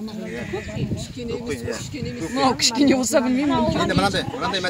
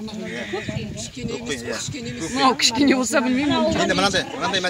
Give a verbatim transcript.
Кішкене емес, кішкене емес. Мынау кішкене болса білмеймін. Енді мынандай, мынандай